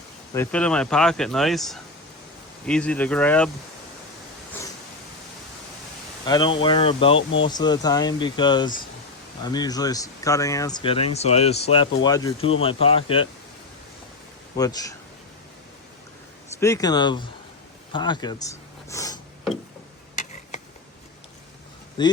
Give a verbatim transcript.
They fit in my pocket nice, easy to grab. I don't wear a belt most of the time because I'm usually cutting and skidding, so I just slap a wedge or two in my pocket. Which, speaking of pockets,